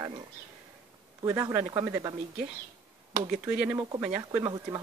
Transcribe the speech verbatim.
Gwĩthahũra nĩ kwa mĩthemba mĩingĩ, mũngĩtuĩria nĩ mũkũmenya kwĩ mahuti